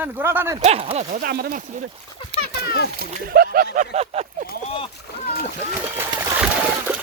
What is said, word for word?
ঘোড়া টানেন এ হালা সাদা আমারে মারছিল রে